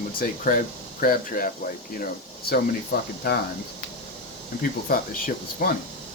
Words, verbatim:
would say crab, crab trap like, you know, so many fucking times. And people thought this shit was funny.